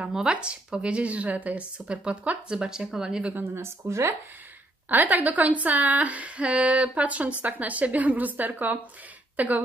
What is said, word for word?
reklamować, powiedzieć, że to jest super podkład. Zobaczcie, jak on ładnie wygląda na skórze. Ale tak do końca, e, patrząc tak na siebie w lusterko, tego